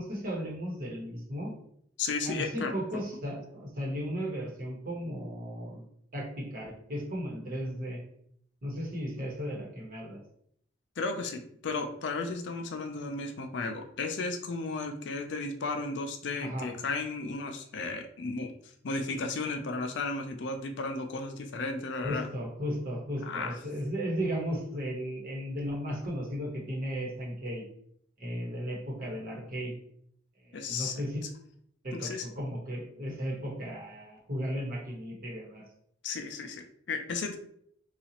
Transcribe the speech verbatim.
no sé si hablemos del mismo. Sí, sí, eh, Hace pero poco sa- salió una versión como Tactical, que es como en tres D. No sé si sea esa de la que me hablas. creo que sí. Pero para ver si estamos hablando del mismo juego, ese es como el que es de disparo en dos D, que Ajá. caen unas eh, mo- modificaciones para las armas y tú vas disparando cosas diferentes, la verdad. Justo, justo, justo. Ah, Es, es, es, digamos, el, el de lo más conocido que tiene Sankey, eh, de la época del arcade. Eh, no sé si exacto. te Sí, tocó sí. como que esa época jugarlo en maquinita y demás. Sí, sí, sí. E- Ese,